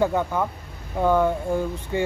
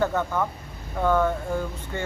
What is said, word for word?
लगा था उसके